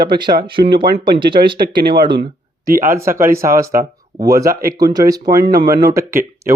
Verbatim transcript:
त्यापेक्षा शून्य पॉईंट पंचेचाळीस टक्क्याने वाढून ती आज सकाळी सहा वाजता वजा एकोणचाळीस पॉईंट नव्याण्णव टक्के